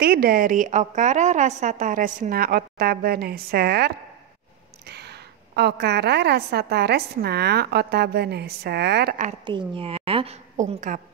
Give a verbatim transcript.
Sakti dari Okara Rasa Taresna Ota Beneser. Okara Rasa Taresna Ota Beneser artinya ungkapan